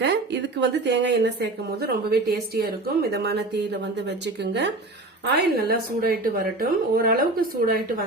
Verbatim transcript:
சேர்த்துட்டேன். இதுக்கு வந்து தேங்காய் எண்ணெய் சேர்க்கும் போது ரொம்பவே டேஸ்டியா இருக்கும். மிதமான தீயில வந்து வச்சுக்குங்க. ஆயில் நல்லா சூடாயிட்டு வரட்டும். ஓரளவுக்கு சூடாயிட்டு